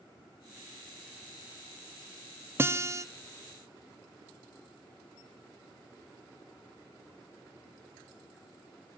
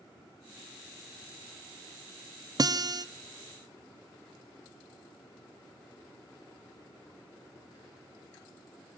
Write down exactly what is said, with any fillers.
(no speech)